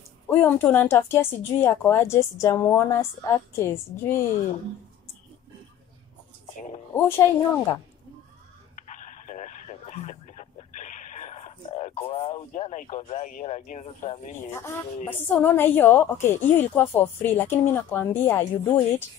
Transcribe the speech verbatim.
Huyo mtu unanitafutia sijui yako aje, sijamuona ake, sijui. Ushainyonga? Kwa ujana iko zagi lakini sasa mimi. Ah, basi sasa unaona hiyo, okay, hiyo ilikuwa for free lakini mimi nakwambia you do it